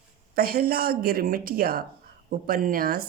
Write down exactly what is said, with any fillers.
पहला गिरमिटिया उपन्यास